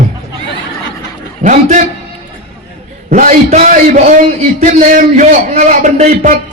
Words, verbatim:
ngam tiếp lại ta ibaong itip nem yok ngala bandai pat